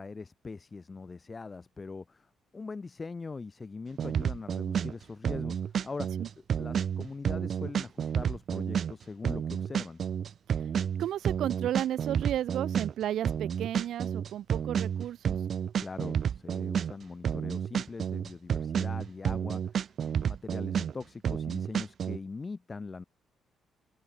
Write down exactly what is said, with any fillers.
atraer especies no deseadas, pero un buen diseño y seguimiento ayudan a reducir esos riesgos. Ahora, las comunidades suelen ajustar los proyectos según lo que observan. ¿Cómo se controlan esos riesgos en playas pequeñas o con pocos recursos? Claro, se usan monitoreos simples de biodiversidad y agua, materiales tóxicos y diseños que imitan la